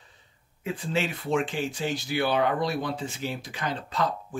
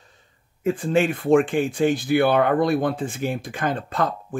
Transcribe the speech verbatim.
It's an eighty-four K, it's H D R. I really want this game to kind of pop with